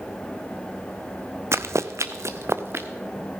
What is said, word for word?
(no speech)